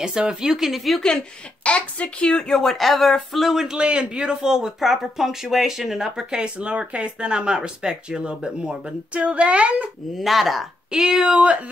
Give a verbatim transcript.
So if you can, if you can execute your whatever fluently and beautiful with proper punctuation and uppercase and lowercase, then I might respect you a little bit more. But until then, nada. Ew.